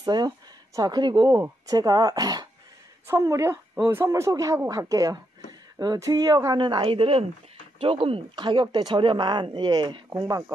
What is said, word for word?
어요. 자, 그리고 제가 선물이요? 어, 선물 소개하고 갈게요. 어, 뒤이어가는 아이들은 조금 가격대 저렴한 예 공방 거